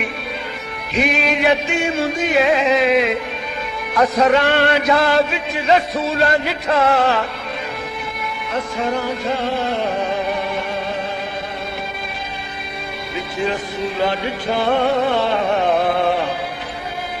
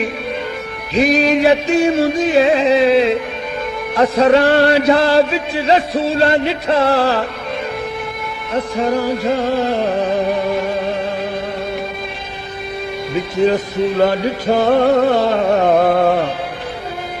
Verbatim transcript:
ही यतीम दिए असरां जा विच रसूला निठा असरां जा विच रसूला निठा